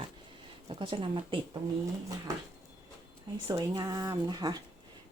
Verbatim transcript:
แล้วก็จะนำมาติดตรงนี้นะคะให้สวยงามนะคะ